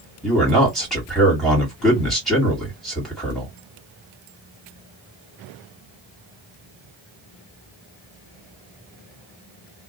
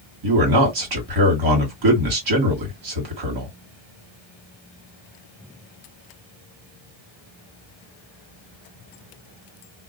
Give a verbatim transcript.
"You are not such a paragon of goodness generally," said the colonel.